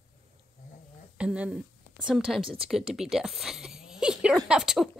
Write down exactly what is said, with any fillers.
And then sometimes it's good to be deaf. You don't have to